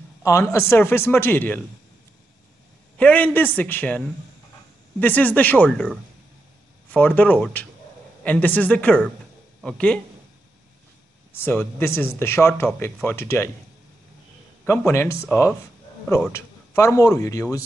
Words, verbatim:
on a surface material. Here in this section, this is the shoulder for the rod and this is the curb. Okay, so this is the short topic for today, components of rod. For more videos,